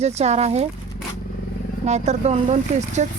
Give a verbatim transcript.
जे चार आहे, नाहीतर दोन दोन पीसचे